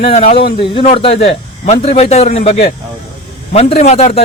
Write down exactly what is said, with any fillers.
ನಾನು ಯಾವುದೋ ಒಂದು ಇದು ನೋಡ್ತಾ ಇದ್ದೆ, ಮಂತ್ರಿ ಬೈತಾ ಇದ್ರು ನಿಮ್ ಬಗ್ಗೆ, ಮಂತ್ರಿ ಮಾತಾಡ್ತಾ